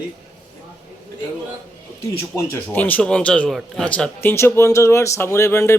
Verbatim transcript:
তিনশো পঞ্চাশ ওয়াট। তিনশো পঞ্চাশ ওয়াট, আচ্ছা। তিনশো পঞ্চাশ ওয়াট সামুরাই ব্র্যান্ডের